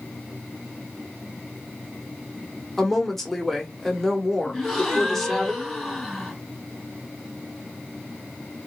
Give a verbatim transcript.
A moment's leeway, and no more, before the savage...